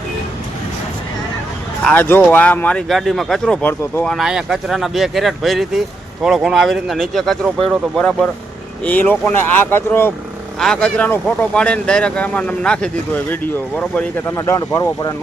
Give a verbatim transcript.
આ જો આ મારી ગાડીમાં કચરો ભરતો હતો અને અહીંયા કચરાના બે કેરેટ ભરી હતી, થોડો ઘણો આવી રીતના નીચે કચરો પડ્યો હતો બરાબર. એ લોકોને આ કચરો આ કચરાનો ફોટો પાડીને ડાયરેક્ટ એમાં નાખી દીધો હોય વિડીયો બરાબર. એ કે તમે દંડ ભરવો પડે.